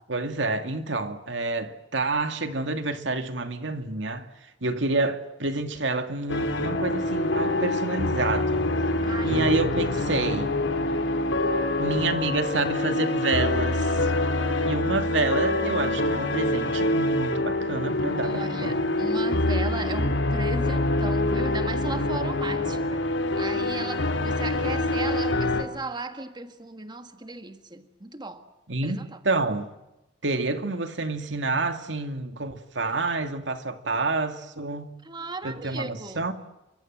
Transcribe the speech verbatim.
Pois é, então, é, tá chegando o aniversário de uma amiga minha e eu queria presentear ela com uma coisa assim, algo personalizado. Ai, E aí eu pensei, minha amiga sabe fazer velas e uma vela eu acho que é um presente muito bacana para dar para olha, ela. uma vela é um presentão, viu? Ainda mais se ela for aromática. Aí ela, você aquece ela, ela começa a exalar aquele perfume. Nossa, que delícia. Muito bom. Presentão. Então, teria como você me ensinar assim como faz, um passo a passo, Claro, para eu ter uma amigo. noção?